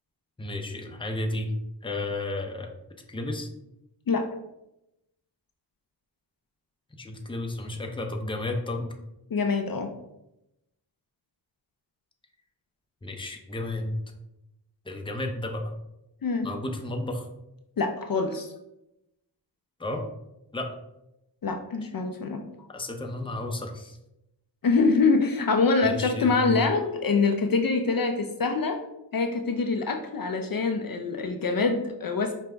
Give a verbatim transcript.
ماشي. الحاجة دي آه بتتلبس؟ لا. مش بتتلبس ومش أكلة. طب جماد؟ طب. جماد اه. ماشي جماد. الجماد ده بقى مم. موجود في المطبخ؟ لا خالص. اه. لا. لا مش موجود في المطبخ. حسيت ان انا هوصل. عموما انا اكتشفت ماشي. مع اللعب ان الكاتيجوري طلعت السهلة هي كاتيجوري الاكل علشان ال- الجماد واسع.